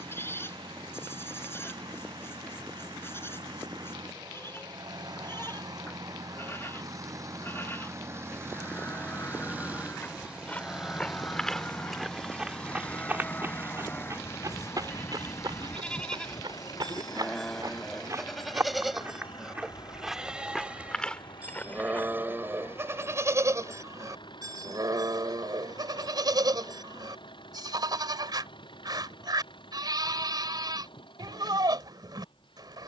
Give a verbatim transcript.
(no speech)